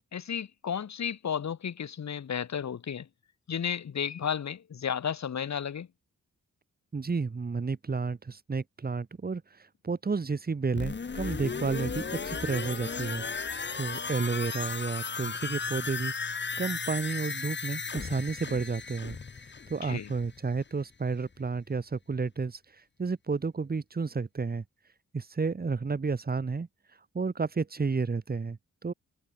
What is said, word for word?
ऐसी कौन सी पौधों की किस्में बेहतर होती हैं जिन्हें देखभाल में ज़्यादा समय ना लगे? जी, मनी प्लांट, स्नेक प्लांट और पोथोस जैसी बेलें कम देखभाल में भी अच्छी तरह हो जाती है। तो एलोवेरा या तुलसी के पौधे भी कम पानी और धूप में आसानी से बढ़ जाते हैं। तो जी। आप चाहे तो स्पाइडर प्लांट या सकुलेंट्स जैसे पौधों को भी चुन सकते हैं। इससे रखना भी आसान है और काफ़ी अच्छे ये रहते हैं। तो